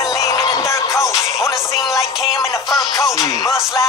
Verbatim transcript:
Lane in the third coast. On the scene like Cam in the fur coat. Mm.